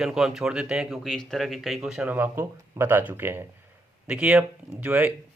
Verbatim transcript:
Question को हम छोड़ देते हैं क्योंकि इस तरह के कई क्वेश्चन हम आपको बता चुके हैं। देखिए अब जो है